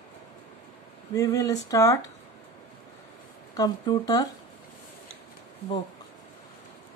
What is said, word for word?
We will start computer book.